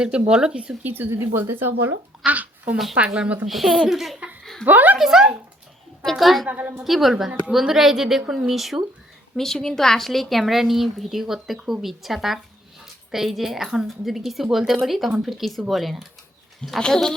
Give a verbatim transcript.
এদেরকে বলো কিছু কিছু যদি বলতে চাও বলো। ওমা পাগলার মতন বলো কিছু। কি বলবা বন্ধুরা? এই যে দেখুন মিশু মিশু কিন্তু আসলেই ক্যামেরা নিয়ে ভিডিও করতে খুব ইচ্ছা তার। তো এই যে এখন যদি কিছু বলতে বলি তখন ফির কিছু বলে না। আচ্ছা